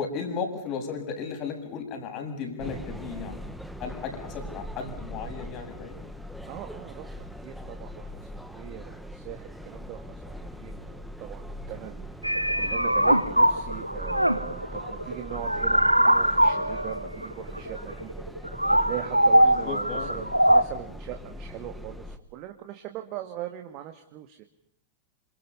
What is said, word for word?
هو إيه الموقف اللي وصلك ده؟ إيه اللي خلّاك تقول أنا عندي المَلَك ده فيه يعني؟ هل حاجة حصلت مع حد معيّن يعني بعينه؟ آه، في أشخاص كتير طبعًا هي شخصية النهارده ومشاهير طبعًا باشتغل إن أنا بالاقي نفسي آآ طب ما تيجي نقعد هنا، ما تيجي نقعد في الشاليه ده، ما تيجي نروح الشقة دي، فتلاقي حتى وإحنا مضبوط آه. مثلًا مثلًا شقة مش حلوة خالص وكلنا كنا شباب بقى صغيرين ومعناش فلوس يعني.